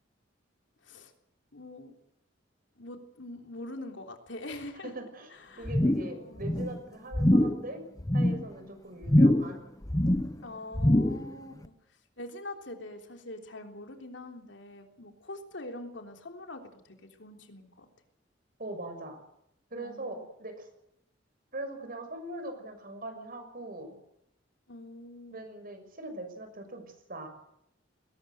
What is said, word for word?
뭐 못 모르는 것 같아. 그게 되게 레진아트 하는 사람들 사이에서는 조금 유명한. 어, 레진아트에 대해 사실 잘 모르긴 하는데 뭐 코스트 이런 거는 선물하기도 되게 좋은 취미인 것 같아. 어, 맞아. 그래서, 네. 그래서 그냥 선물도 그냥 간간히 하고 어, 그랬는데 실은 레진아트가 좀 비싸.